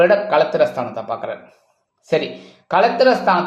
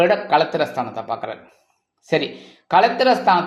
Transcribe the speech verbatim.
களத்திர ஸ்தானத்தை பார்க்குறாரு. சரி, களத்திர ஸ்தானத்தை